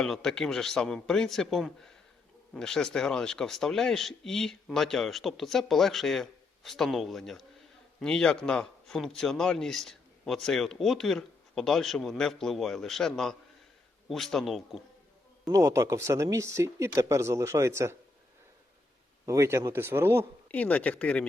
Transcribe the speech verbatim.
Таким же ж самим принципом шестигранничка вставляєш і натягуєш. Тобто це полегшує встановлення. Ніяк на функціональність оцей от отвір в подальшому не впливає, лише на установку. Ну отак все на місці, і тепер залишається витягнути сверло і натягти ремінь.